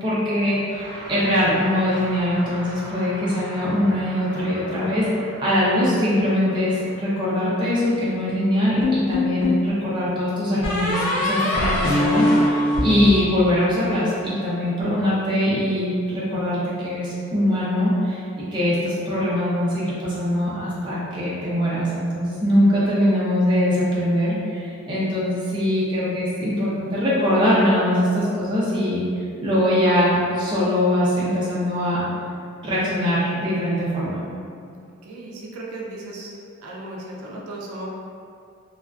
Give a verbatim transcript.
porque el real no es lineal, entonces puede que salga una y otra y otra vez a la luz. Simplemente es recordarte eso, que no es lineal, y también recordar todas tus herramientas que usaste en el pasado y volver a usarlas, y también perdonarte y recordarte que eres humano y que estos problemas van a seguir pasando hasta que te mueras. Entonces, nunca terminamos de desaprender. Entonces, sí, creo que es importante recordar nada más estas cosas y luego ya solo vas empezando a reaccionar de diferente forma. Okey, sí, creo que dices algo muy cierto, ¿no? Todo eso